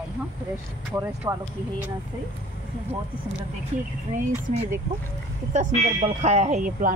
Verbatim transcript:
हाँ fresh forest वालों की है ये नर्सरी। इसमें बहुत ही सुंदर, देखिए कितने इसमें देखो कितना सुंदर बल खाया है ये प्लांट।